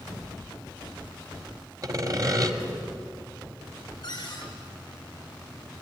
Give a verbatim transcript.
(no speech)